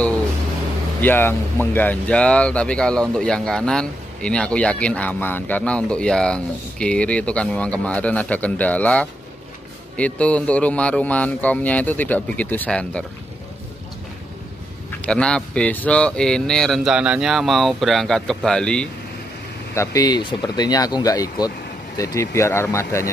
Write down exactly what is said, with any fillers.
yang mengganjal, tapi kalau untuk yang kanan ini aku yakin aman, karena untuk yang kiri itu kan memang kemarin ada kendala itu untuk rumah-rumahan komnya itu tidak begitu center, karena besok ini rencananya mau berangkat ke Bali, tapi sepertinya aku nggak ikut, jadi biar armadanya